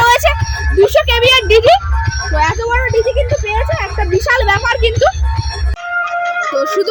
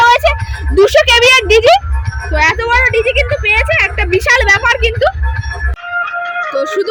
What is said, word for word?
হয়েছে দুশো কেবি এর ডিজি। তো এত বড় ডিজি কিন্তু পেয়েছে, একটা বিশাল ব্যাপার কিন্তু। তো শুধু